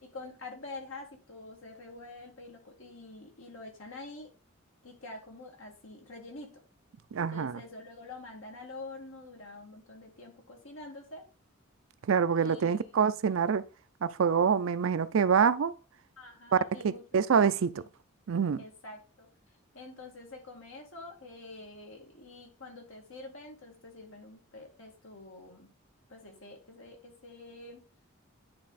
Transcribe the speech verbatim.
y con arvejas y todo se revuelve y lo, y, y lo echan ahí y queda como así rellenito. Ajá. Entonces eso luego lo mandan al horno, dura un montón de tiempo cocinándose. Claro, porque y, lo tienen que cocinar a fuego, me imagino que bajo, ajá, para que quede suavecito. Uh-huh. Exacto. Entonces se come eso eh, y cuando te sirven, entonces te sirven un, esto, pues ese, ese, ese